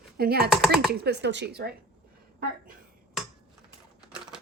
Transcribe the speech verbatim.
And yeah, it's cream cheese, but still cheese, right? All right.